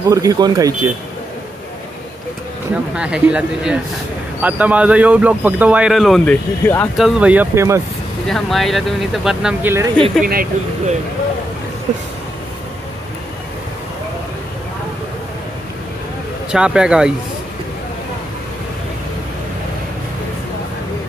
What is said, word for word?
पोरगी कोण खायची आहे? आता माझा यो ब्लॉग फक्त व्हायरल होऊन दे. आकाश भैया फेमस. तुझ्या माईला तुम्ही तर बदनाम केलं रे. एक बी नाही चहा प्या गाईस.